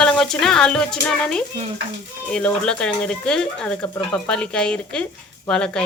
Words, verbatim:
உருளைக்கிழங்கு வச்சுனா ஆளு வச்சுனா நானே இதில் உருளைக்கிழங்கு இருக்குது, அதுக்கப்புறம் பப்பாளிக்காய் இருக்குது, வாழைக்காய்